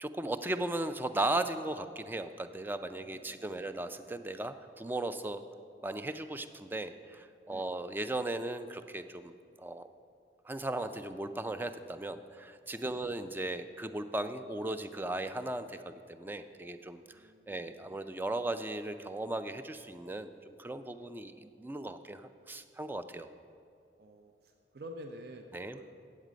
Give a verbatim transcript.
쪼끔 어떻게 보면은 더 나아진 것 같긴 해요. 그러니까 내가 만약에 지금 애를 낳았을 땐 내가 부모로서 많이 해 주고 싶은데 어 예전에는 그렇게 좀 어 한 사람한테 좀 몰빵을 해야 됐다면 지금은 인제 그 몰빵이 오로지 그 아이 하나한테 가기 때문에 되게 좀 예 아무래도 여러 가지를 경험하게 해줄 수 있는 좀 그런 부분이 있는 것 같긴 한 한 것 같아요. 어 그러면은 네.